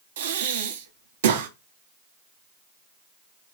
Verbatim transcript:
(no speech)